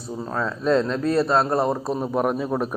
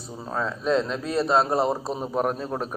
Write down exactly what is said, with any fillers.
അല്ലേ? നബിയെ താങ്കൾ അവർക്കൊന്ന് പറഞ്ഞു കൊടുക്കണം.